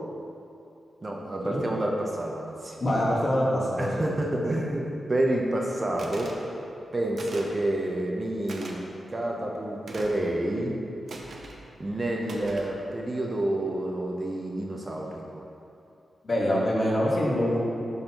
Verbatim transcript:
No, partiamo dal passato, anzi. Vai, partiamo dal passato. Per il passato penso che mi catapulterei nel periodo dei dinosauri. Bella, ma è una cosa tipo